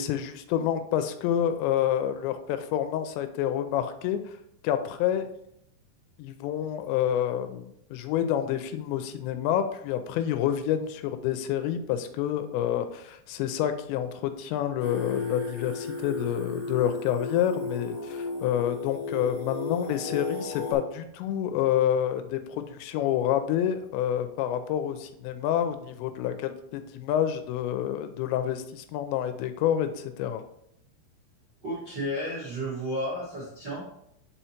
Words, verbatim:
c'est justement parce que euh, leur performance a été remarquée qu'après, ils vont euh, jouer dans des films au cinéma, puis après ils reviennent sur des séries parce que euh, c'est ça qui entretient le, la diversité de, de leur carrière. Mais euh, donc euh, maintenant les séries, c'est pas du tout euh, des productions au rabais euh, par rapport au cinéma, au niveau de la qualité d'image, de, de l'investissement dans les décors, et cetera. Ok, je vois, ça se tient.